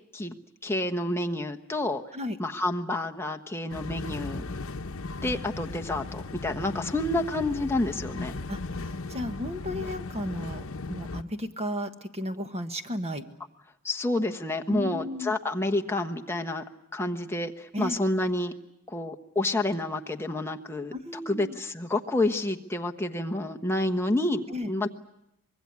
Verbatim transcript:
き系のメニューと、はい。ま、ハンバーガー系のメニュー、で、あとデザートみたいな、なんかそんな感じなんですよね。あ、じゃあほんとになんかあの、もうアメリカ的なご飯しかない。あ、そうですね。うーもうん。ザ・アメリカンみたいな感じで、ま、ええ。そんなにこうおしゃれなわけでもなうく、特ーん。別すごく美味しいってわけでもないのに、ええ。ま